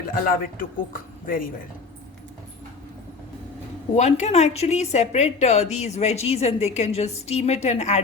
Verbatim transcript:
allow it to cook very well. One can actually separate uh, these veggies and they can just steam it and add